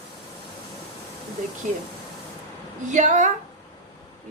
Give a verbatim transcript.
देखिए, या